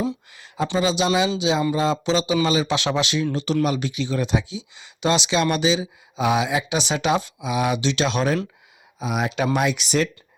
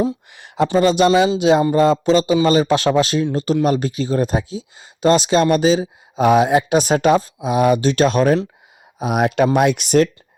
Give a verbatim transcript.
আপনারা জানেন যে আমরা পুরাতন মালের পাশাপাশি নতুন মাল বিক্রি করে থাকি। তো আজকে আমাদের একটা সেটআপ, দুইটা হরেন, একটা মাইক সেট